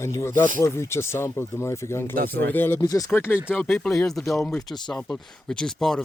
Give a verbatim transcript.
And you, that's what we've just sampled, the Myford Gang Cluster over there. Let me just quickly tell people, here's the dome we've just sampled, which is part of